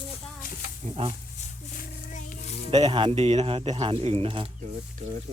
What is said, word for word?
เอาได้อาหารดีนะคะได้อาหารอึ่งนะคะเกิดเกิด